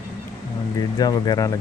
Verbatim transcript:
ਗੇਜਾਂ ਵਗੈਰਾ